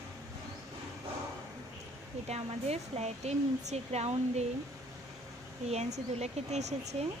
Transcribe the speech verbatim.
এটা আমাদের ফ্ল্যাটের নিচে গ্রাউন্ডে রিয়ান্সি দোলা খেতে এসেছে।